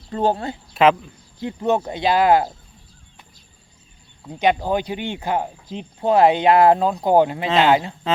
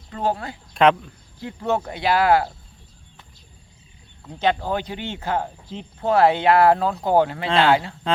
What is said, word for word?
ปลวกไหมครับฉีดปลวกยากำจัดออยเชอรี่ค่ะฉีดพวกยานอนก่อนไม่ตายนะ